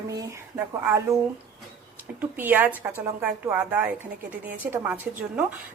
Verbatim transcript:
আমি দেখো আলু, একটু পেঁয়াজ, কাঁচা লঙ্কা, একটু আদা এখানে কেটে নিয়েছি, এটা মাছের জন্য।